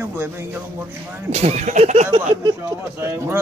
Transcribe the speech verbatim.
Bu ben yalan konuşmayayım.